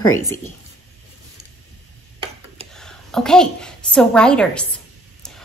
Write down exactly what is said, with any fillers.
crazy. Okay, so writers,